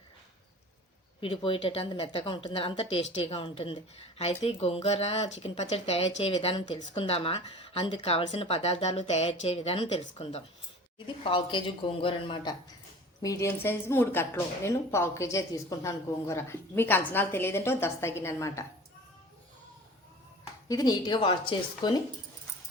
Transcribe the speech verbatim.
విడిపోయేటట్టు అంత మెత్తగా ఉంటుంది, అంత టేస్టీగా ఉంటుంది. అయితే గోంగూర చికెన్ పచ్చడి తయారు చేసే విధానం తెలుసుకుందామా? అందుకు కావాల్సిన పదార్థాలు తయారు చేసే విధానం తెలుసుకుందాం. ఇది పావు కేజీ గోంగూర అనమాట. మీడియం సైజు మూడు కట్టలు. నేను పావు కేజీ తీసుకుంటున్నాను గోంగూర. మీకు అంచనాలు తెలియదంటే దస్తగిన అనమాట. ఇది నీట్గా వాష్ చేసుకొని